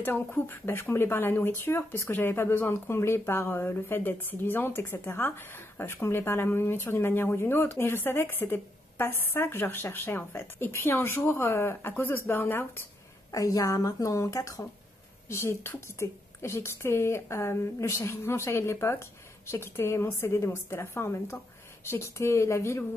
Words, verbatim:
j'étais en couple, bah, je comblais par la nourriture, puisque j'avais pas besoin de combler par euh, le fait d'être séduisante, et cetera. Euh, je comblais par la nourriture d'une manière ou d'une autre, et je savais que c'était pas ça que je recherchais en fait. Et puis un jour, euh, à cause de ce burn-out, euh, il y a maintenant quatre ans, j'ai tout quitté. J'ai quitté euh, le chéri, mon chéri de l'époque, j'ai quitté mon C D D, bon c'était la fin en même temps, j'ai quitté la ville où